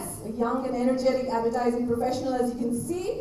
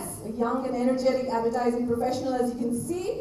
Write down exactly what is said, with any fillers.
a young and energetic advertising professional, as you can see.